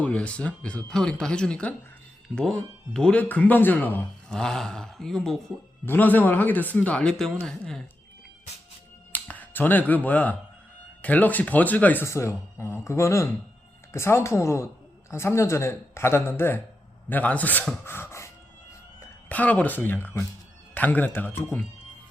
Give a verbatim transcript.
올렸어요. 그래서 파워링 딱 해주니까 뭐 노래 금방 잘 나와. 아 이거 뭐 문화생활을 하게 됐습니다. 알리 때문에. 예. 전에 그 뭐야 갤럭시 버즈가 있었어요. 어, 그거는 그 사은품으로 한 삼 년 전에 받았는데 내가 안 썼어. 팔아버렸어 그냥. 그건 당근에다가 조금